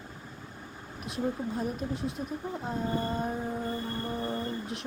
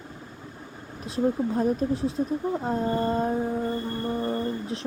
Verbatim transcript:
তো সবাই খুব ভালো থেকো, সুস্থ থেকো। আর